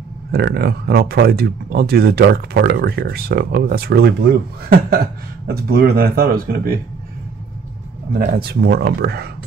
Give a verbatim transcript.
I don't know, and I'll probably do, I'll do the dark part over here. So, oh, that's really blue. That's bluer than I thought it was going to be. I'm going to add some more umber.